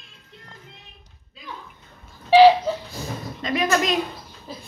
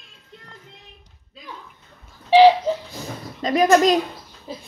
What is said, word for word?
Nak biar Kak Bin.